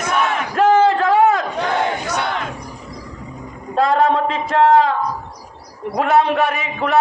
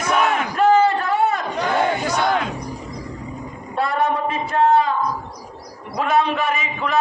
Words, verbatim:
जय जवान. बारामतीच्या गुलामगारी गुलाम